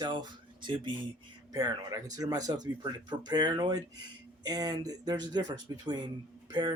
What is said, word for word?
myself to be paranoid. I consider myself to be pretty paranoid, and there's a difference between paranoid